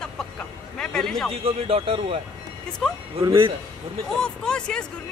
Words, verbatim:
सब पक्का। मैं पहले जाऊँ। जी को भी डॉटर हुआ है। किसको? गुरमीत। Of course yes.